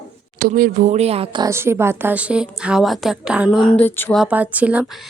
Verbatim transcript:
অষ্টমীর ভোরে আকাশে বাতাসে হাওয়াতে একটা আনন্দের ছোঁয়া পাচ্ছিলাম।